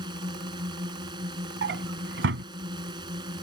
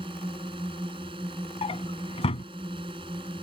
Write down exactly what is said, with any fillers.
(no speech)